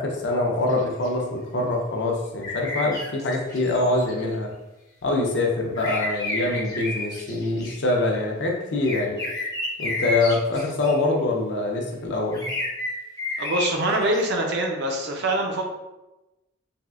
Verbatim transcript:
السنة وقرب يخلص ويتخرج خلاص، مش عارف عارف في حاجات كتير أوي عاوز يعملها. عاوز يسافر بقى، يعمل بيزنس، يشتغل، يعني حاجات كتير يعني. أنت في آخر سنة برضه ولا لسه في الأول؟ بص، هو انا بقالي سنتين بس فعلا بفكر